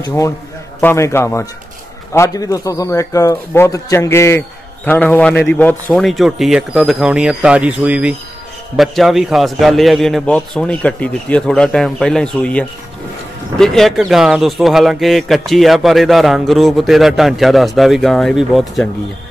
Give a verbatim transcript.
ਹੋਣ ਭਾਵੇਂ ਗਾਵਾਂ 'ਚ। ਅੱਜ ਵੀ ਦੋਸਤੋ ਤੁਹਾਨੂੰ ਇੱਕ ਬਹੁਤ ਚੰਗੇ ਥਣ ਹਵਾਨੇ ਦੀ ਬਹੁਤ ਸੋਹਣੀ ਝੋਟੀ ਇੱਕ ਤਾਂ ਦਿਖਾਉਣੀ ਆ, ਤਾजी ਸੂई भी। बच्चा भी खास गल यह भी इन्हें बहुत सोहनी कट्टी दी है, थोड़ा टाइम पहला ही सूई है। तो एक गां दोस्तों हालांकि कच्ची है पर यदा रंग रूप तो ढांचा दसदा भी गां ये भी बहुत चंगी है।